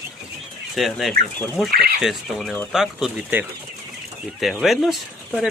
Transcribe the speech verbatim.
Це нижня кормушка, чисто вони отак, тут від тих, від тих видно.